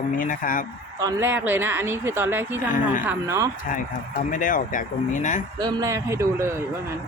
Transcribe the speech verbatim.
ตรงนี้นะครับตอนแรกเลยนะอันนี้คือตอนแรกที่ช่างทองทำเนาะใช่ครับเราไม่ได้ออกจากตรงนี้นะเริ่มแรกให้ดูเลยว่างั้น